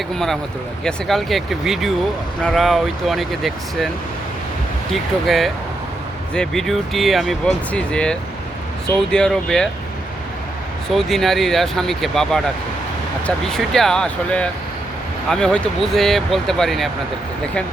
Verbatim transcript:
রহমতুল্লাহ। গেছে কালকে একটি ভিডিও আপনারা হয়তো অনেকে দেখছেন টিকটকে, যে ভিডিওটি আমি বলছি যে সৌদি আরবে সৌদি নারীরা স্বামীকে বাবা ডাকে। আচ্ছা, বিষয়টা আসলে আমি হয়তো বুঝে বলতে পারিনি আপনাদেরকে। দেখেন